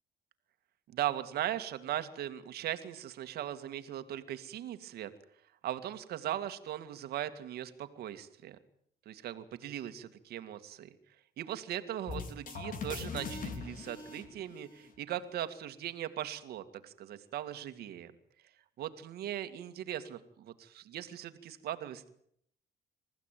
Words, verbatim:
Да, вот знаешь, однажды м, участница сначала заметила только синий цвет, а потом сказала, что он вызывает у нее спокойствие. То есть как бы поделилась все-таки эмоцией. И после этого вот другие тоже начали делиться открытиями, и как-то обсуждение пошло, так сказать, стало живее. Вот мне интересно, вот если все-таки складывать